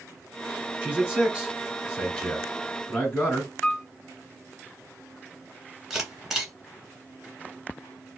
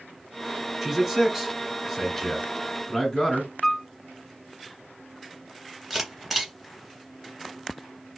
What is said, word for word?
She's at six, said Jeff, but I've got her.